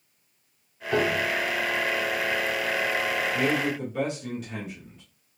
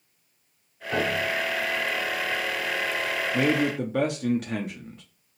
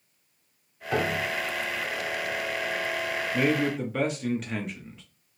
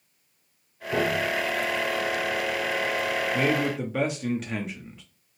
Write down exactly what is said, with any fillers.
Made with the best intentions.